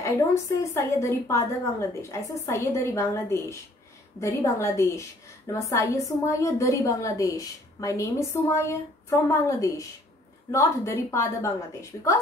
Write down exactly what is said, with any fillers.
I don't say saya dari pada Bangladesh. I say saya dari Bangladesh. Dari Bangladesh. Nama saya Sumaya dari Bangladesh. My name is Sumaya from Bangladesh. Not dari pada Bangladesh. Because